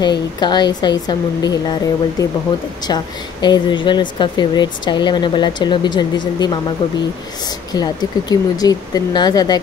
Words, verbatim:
का ऐसा ऐसा मुंडी हिला रहे हो, बोलते बहुत अच्छा। एज़ यूजुअल उसका फेवरेट स्टाइल है। मैंने बोला चलो अभी जल्दी जल्दी मामा को भी खिलाती हूँ, क्योंकि मुझे इतना ज़्यादा